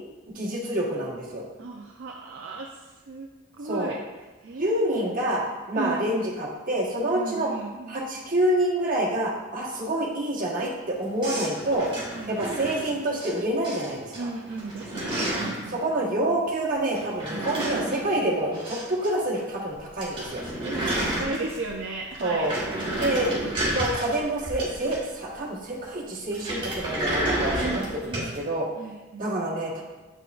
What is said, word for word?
技術力なんですよ。あはすごい。そうきゅうにんが、まあ、レンジ買ってそのうちのはち、きゅうにんぐらいがあすごいいいじゃないって思わないとやっぱ製品として売れないじゃないですか。そこの要求がね多分日本人は世界でもトップクラスに多分高いんですよ。そうですよね。そう、はい、で家電もせせ多分世界一先進国のようなことをおっしゃってるんですけど、だからね